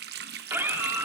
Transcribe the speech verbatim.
(no speech)